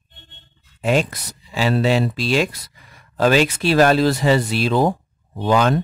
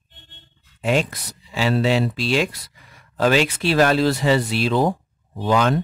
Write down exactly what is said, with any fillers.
x and then px. अब x की values है ज़ीरो वन